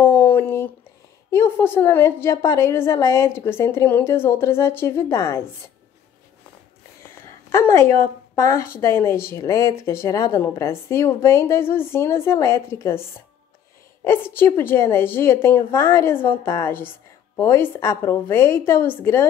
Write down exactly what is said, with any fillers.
telefone e o funcionamento de aparelhos elétricos, entre muitas outras atividades. A maior parte da energia elétrica gerada no Brasil vem das usinas elétricas. Esse tipo de energia tem várias vantagens, pois aproveita os grandes